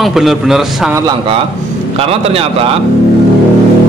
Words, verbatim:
benar-benar sangat langka karena ternyata